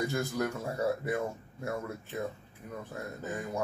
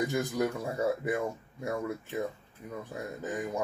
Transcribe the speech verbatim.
They just living like I, they don't, they don't really care. You know what I'm saying? They ain't